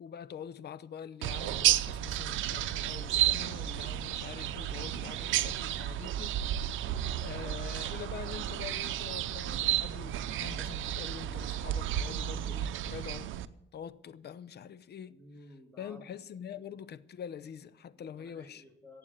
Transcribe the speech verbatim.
وبقى تقعدوا تبعتوا بقى اللي عمل بودكاست مثلا مش عارف من أول السنة واللي عمل مش عارف ايه، وتقعدوا تبعتوا الحاجات اللي بعضيكوا. آه إلى بقى إن أنت بقى إيه تقعد مثلا قبل الامتحان مثلا تتقابلوا أنت وأصحابك تقعدوا برضه إيه تبعدوا عن التوتر بقى ومش عارف ايه. مم، فاهم؟ فهمت. بحس إن هي برضه كانت بتبقى لذيذة حتى لو هي وحشة.